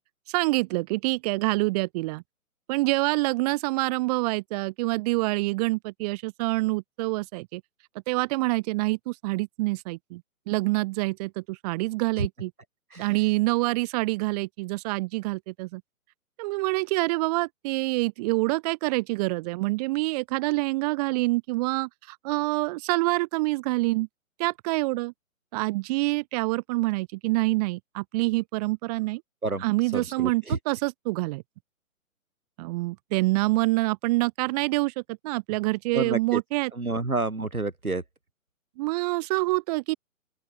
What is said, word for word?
सांगितलं, की ठीक आहे घालू द्या तिला. पण जेव्हा लग्न समारंभ व्हायचा किंवा दिवाळी, गणपती असे सण उत्सव असायचे, तर तेव्हा ते म्हणायचे, "नाही तू साडीच नेसायची. लग्नात जायचंय तर तू साडीच घालायची आणि नऊवारी साडी घालायची जसं आजी घालते तसं." तर मी म्हणायची, "अरे बाबा ते इत- एवढं काय करायची गरज आहे? म्हणजे मी एखादा लेहेंगा घालीन किंवा अ, सलवार कमीज घालीन. त्यात काय एवढं?" तर आजी त्यावर पण म्हणायची, की "नाही, नाही आपली ही परंपरा नाही. परम आम्ही जसं म्हणतो संस्कृती. तसंच तू घालायचं." अं, त्यांना मग आपण नकार नाही देऊ शकत ना, आपल्या हो, घरचे नक्कीच. मोठे आहेत. मग हां, मोठे व्यक्ती आहेत. मग असं होतं, की